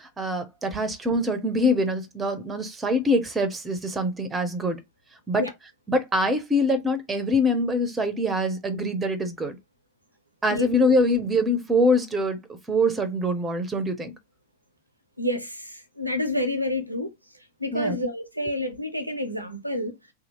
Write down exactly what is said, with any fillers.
uh, that has shown certain behavior. Now, the, now now the society accepts this is something as good, but Yeah. but I feel that not every member of the society has agreed that it is good. As if, you know, we are we are being forced uh, for certain role models, don't you think? Yes, that is very, very true. Yeah. Because, uh, say, let me take an example.